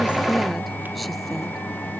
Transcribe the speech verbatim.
"Blood," she said.